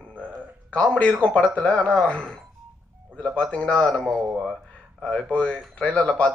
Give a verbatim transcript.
Comedy இருக்கும் படத்தில். ஆனால் இதில் பார்த்தீங்கன்னா நம்ம இப்போ ட்ரெய்லரில் பார்த்து